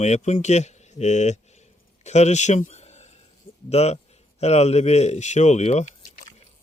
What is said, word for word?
yapın ki e, karışım da herhalde bir şey oluyor.